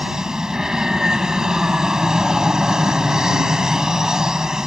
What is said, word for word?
(no speech)